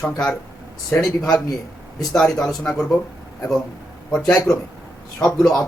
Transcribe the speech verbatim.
সংখ্যার শ্রেণী বিভাগ নিয়ে বিস্তারিত আলোচনা করব এবং পর্যায়ক্রমে সবগুলো